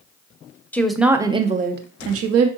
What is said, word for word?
She was not an invalid, and she lived